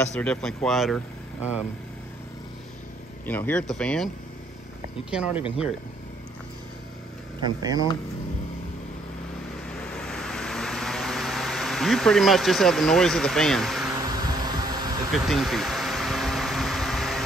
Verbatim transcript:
They're definitely quieter. Um, you know, here at the fan, you can't hardly even hear it. Turn the fan on. You pretty much just have the noise of the fan at fifteen feet.